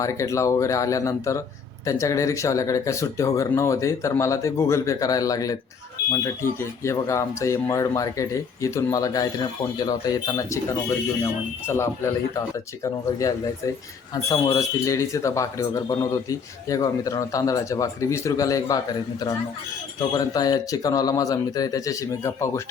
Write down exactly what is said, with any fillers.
मार्केटला वगैरे आल्यानंतर त्यांच्याकडे रिक्षावाल्याकडे काही सुट्टे वगैरे नव्हते, तर मला ते गुगल पे करायला लागलेत. म्हटलं ठीक आहे. हे बघा आमचं हे मड मार्केट आहे. इथून मला गायत्रीने फोन केला होता येताना चिकन वगैरे घेऊन या म्हणून. चला आपल्याला इथं आता चिकन वगैरे घ्यायला जायचं आहे. आणि समोरच ती लेडीज इथं भाकरी वगैरे बनवत होती. हे बघा मित्रांनो, तांदळाच्या भाकरी वीस रुपयाला एक भाकर आहे मित्रांनो. तोपर्यंत या चिकनवाला माझा मित्र आहे, त्याच्याशी मी गप्पा गोष्टी